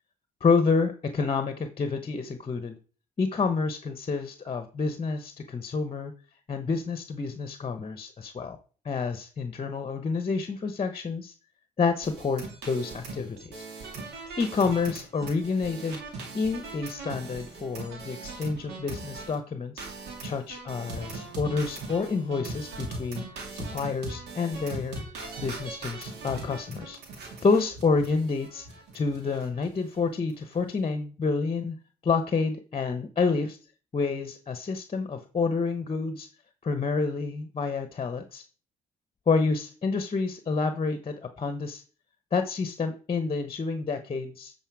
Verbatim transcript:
Further economic activity is included. E-commerce consists of business to consumer and business to business commerce as well as internal organization transactions that support those activities. E-commerce originated in a standard for the exchange of business documents such as orders or invoices between suppliers and their business cons- uh, customers. Those origin dates to the nineteen forty to forty-nine Berlin blockade and Elift was a system of ordering goods primarily via telex. Various industries elaborated upon this that system in the ensuing decades.